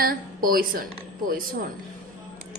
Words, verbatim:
poison poison